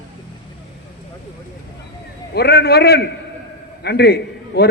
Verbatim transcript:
ஒரு ரன் ஒரு ரன் நன்றி.